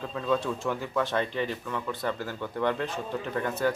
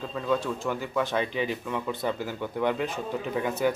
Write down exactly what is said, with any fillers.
Recruitment করা হচ্ছে উচ্চ মাধ্যমিক পাস আইটিআই ডিপ্লোমা কোর্সে আবেদন করতে পারবে। সত্তরটি ভ্যাকেন্সি আছে।